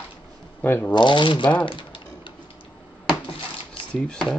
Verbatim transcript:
Nice rolling bat. Steve Sax.